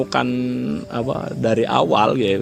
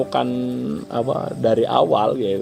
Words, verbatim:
bukan apa dari awal gitu.